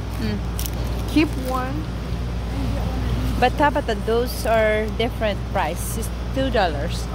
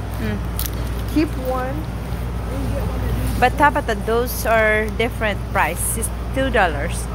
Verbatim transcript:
Mm. Keep one. But Tabata, those are different price. It's two dollars.